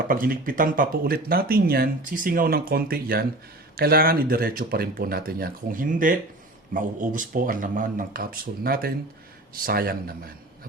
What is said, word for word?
Kapag hinigpitan pa po ulit natin yan, sisingaw ng konti yan, kailangan idiretso pa rin po natin yan. Kung hindi, mauubos po ang laman ng capsule natin, sayang naman.